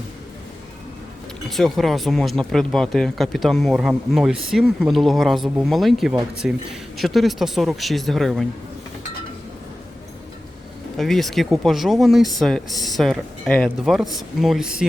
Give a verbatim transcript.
Цього разу можна придбати Капітан Морган нуль сім. Минулого разу був маленький в акції. чотириста сорок шість гривень. Віскі купажований, сер Едвардс нуль сім.